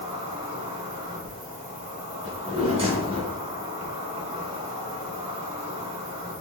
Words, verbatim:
(no speech)